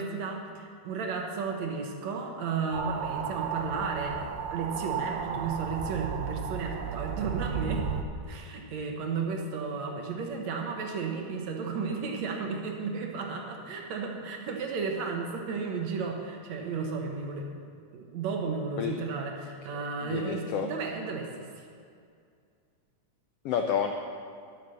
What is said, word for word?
un ragazzo tedesco, uh, vabbè, iniziamo a parlare a lezione, tutto questo a lezione con persone attorno a me, e quando questo, vabbè, ci presentiamo, piacere Nifisa, tu come ti chiami? Lui fa, piacere Franz, io mi giro, cioè io lo so che mi vuole, dopo mi volevo entrare, uh, dov'è, dov'è Sissi? No, no.